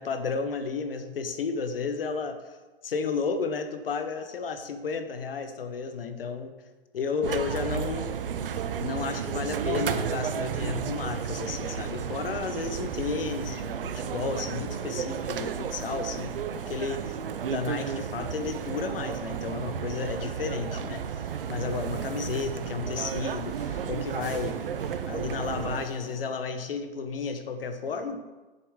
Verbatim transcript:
padrão ali, mesmo tecido, às vezes ela, sem o logo, né, tu paga, sei lá, cinquenta reais talvez, né, então eu, eu já não, não acho que vale a pena gastar dinheiro nas marcas, assim, sabe, fora às vezes um tênis, um futebol, assim, muito específico, um futsal, assim, aquele da Nike, de fato, ele dura mais, né, então é uma coisa é diferente, né. Mas agora uma camiseta, que é um tecido, ou que vai ali na lavagem, às vezes ela vai encher de pluminha de qualquer forma,